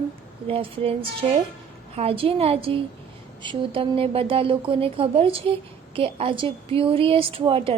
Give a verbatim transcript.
Reference છે હાજી નાજી. શું તમને બધા લોકોને ખબર છે કે આજે પ્યોરિએસ્ટ વોટર